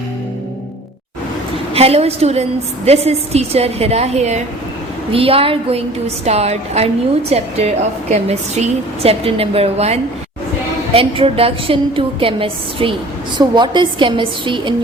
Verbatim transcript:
Hello students, this is teacher Hira here. We are going to start a new chapter of chemistry, chapter number one, Introduction to Chemistry. So what is chemistry in